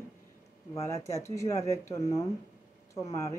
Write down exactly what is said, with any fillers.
Voilà, tu as toujours avec ton homme, ton mari